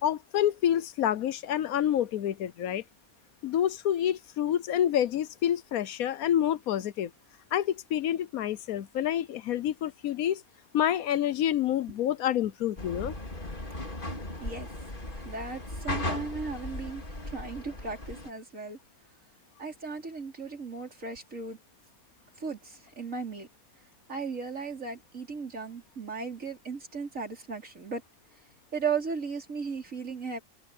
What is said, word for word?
often feel sluggish and unmotivated, right? Those who eat fruits and veggies feel fresher and more positive. I've experienced it myself. When I eat healthy for a few days, my energy and mood both are improved, you know. Yes, that's something I haven't been trying to practice as well. I started including more fresh fruit foods in my meal. I realized that eating junk might give instant satisfaction, but it also leaves me feeling he-